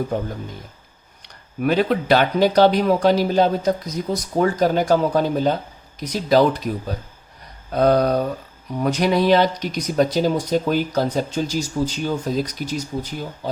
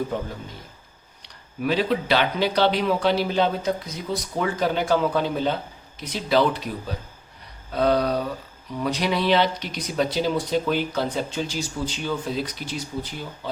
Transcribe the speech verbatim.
Problem नहीं है। मेरे को डांटने का भी मौका नहीं मिला अभी तक, किसी को स्कोल्ड करने का मौका नहीं मिला किसी डाउट के ऊपर। मुझे नहीं याद कि किसी बच्चे ने मुझसे कोई कंसेप्चुअल चीज़ पूछी हो, फिज़िक्स की चीज़ पूछी हो और